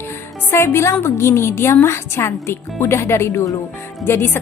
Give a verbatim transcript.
Saya bilang begini, dia mah cantik, udah dari dulu. Jadi